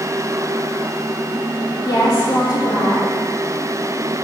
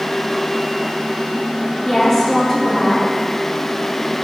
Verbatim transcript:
Yes, want to add?